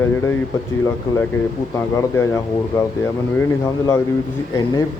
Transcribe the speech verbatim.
ਜਿਹੜੇ ਪੱਚੀ ਲੱਖ ਲੈ ਕੇ ਭੂਤਾਂ ਕੱਢਦੇ ਆ ਜਾਂ ਹੋਰ ਕਰਦੇ ਆ, ਮੈਨੂੰ ਇਹ ਨਹੀਂ ਸਮਝ ਲੱਗਦੀ ਵੀ ਤੁਸੀਂ ਇੰਨੇ